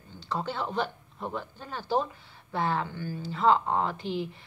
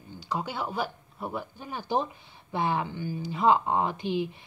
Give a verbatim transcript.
có cái hậu vận hậu vận rất là tốt, và họ thì